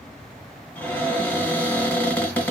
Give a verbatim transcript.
(no speech)